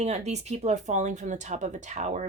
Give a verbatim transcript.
These people are falling from the top of a tower.